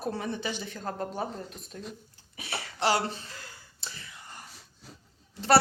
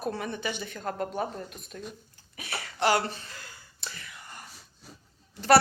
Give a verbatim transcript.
У мене теж дофіга бабла, бо я тут стою.